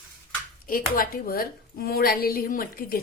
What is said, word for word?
एक वाटीभर मोड आलेली ही मटकी घेतली.